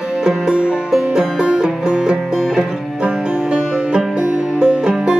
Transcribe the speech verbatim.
(no speech)